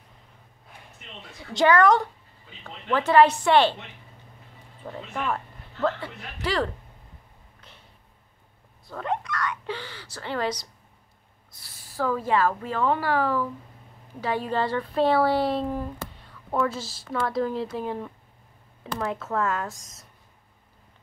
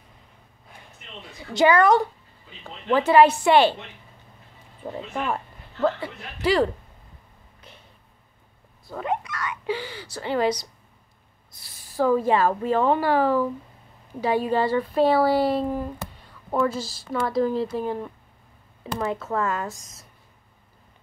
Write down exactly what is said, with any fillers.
Gerald? What did I say? That's what I thought. What? Dude. That's what I thought. So anyways. So yeah, we all know that you guys are failing or just not doing anything in, in my class.